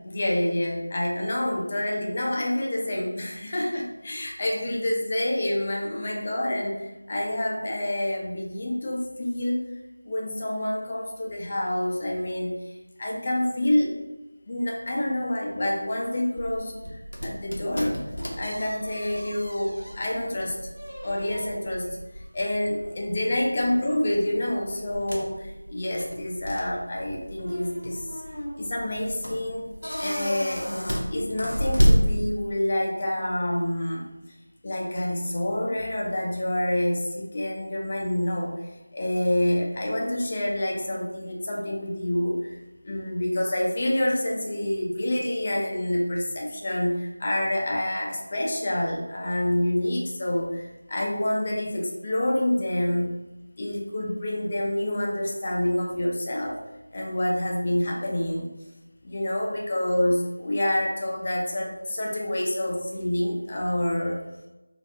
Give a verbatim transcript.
Yeah, yeah, yeah. I no, totally. No, I feel the same. I feel the same. My, oh my God, and I have uh, begin to feel when someone comes to the house. I mean, I can feel. No, I don't know why, but once they cross at the door, I can tell you I don't trust or yes I trust, and and then I can prove it. You know. So yes, this uh, I think is is is amazing. Uh, it's nothing to be like um like a disorder or that you are uh, sick in your mind. No, uh, I want to share like something something with you. Mm, because I feel your sensibility and perception are uh, special and unique. So I wonder if exploring them it could bring them new understanding of yourself and what has been happening. You know, because we are told that cer- certain ways of feeling or